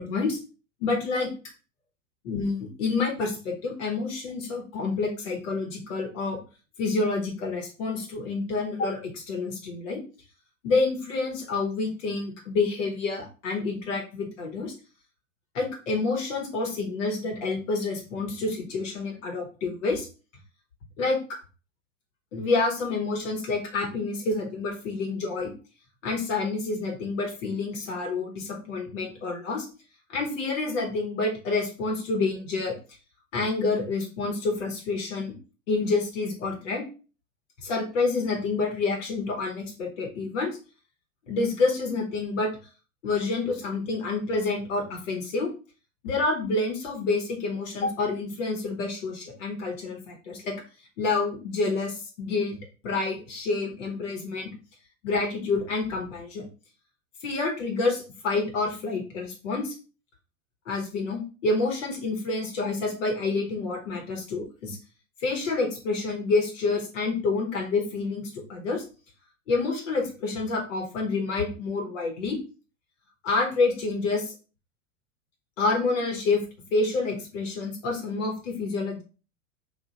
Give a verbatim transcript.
points, but like mm, in my perspective, emotions are complex psychological or physiological response to internal or external stimuli. They influence how we think, behavior, and interact with others. Like emotions or signals that help us respond to situation in adaptive ways. Like we have some emotions like happiness is nothing but feeling joy, and sadness is nothing but feeling sorrow, disappointment, or loss, and fear is nothing but response to danger, anger response to frustration, injustice, or threat. Surprise is nothing but reaction to unexpected events. Disgust is nothing but version to something unpleasant or offensive. There are blends of basic emotions or influenced by social and cultural factors like love, jealous, guilt, pride, shame, embarrassment, gratitude, and compassion. Fear triggers fight or flight response. As we know, emotions influence choices by highlighting what matters to us. Facial expression, gestures, and tone convey feelings to others. Emotional expressions are often remind more widely. Heart rate changes, hormonal shift, facial expressions, or some of the physiolo-